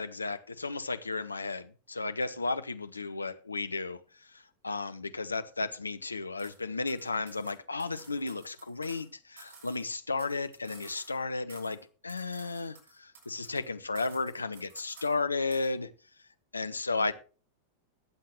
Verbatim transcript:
exact. It's almost like you're in my head. So I guess a lot of people do what we do, um, because that's that's me too. There's been many times I'm like, oh, this movie looks great. Let me start it, and then you start it, and you're like, eh, this is taking forever to kind of get started, and so I